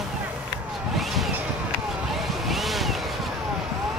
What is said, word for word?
(no speech)